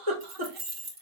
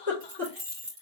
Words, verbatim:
(no speech)